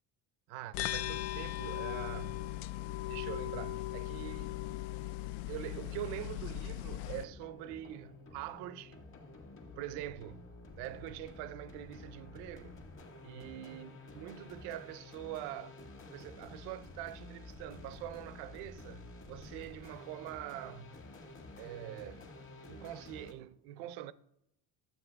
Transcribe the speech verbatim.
Ah, faz tanto tempo. É, deixa eu lembrar. É que eu le- o que eu lembro do livro é sobre Harvard, por exemplo, na época eu tinha que fazer uma entrevista de emprego e muito do que a pessoa, por exemplo, a pessoa que está te entrevistando passou a mão na cabeça, você de uma forma é, inconsciente, em consonância